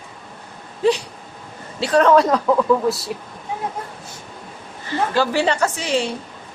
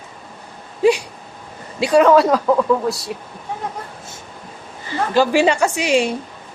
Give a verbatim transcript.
Hindi ko naman mauubos yun. Gabi na kasi.